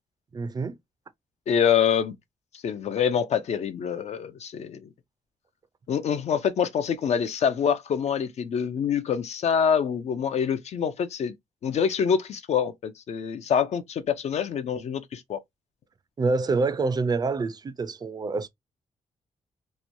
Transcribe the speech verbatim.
Mhm. Et euh, c'est vraiment pas terrible. euh, C'est on- on- en fait, moi, je pensais qu'on allait savoir comment elle était devenue comme ça, ou au moins. Et le film, en fait, c'est, on dirait que c'est une autre histoire, en fait. C'est, ça raconte ce personnage, mais dans une autre histoire. Ouais, c'est vrai qu'en général, les suites, elles sont, elles sont